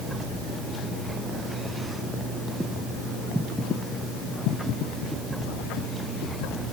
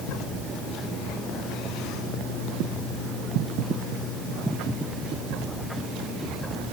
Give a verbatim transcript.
(no speech)